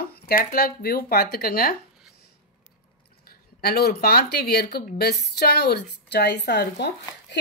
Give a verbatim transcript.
Catalogue view பார்த்துக்கங்க. நல்ல ஒரு பார்ட்டி வியருக்கு பெஸ்ட்டான ஒரு சாய்ஸாக இருக்கும்.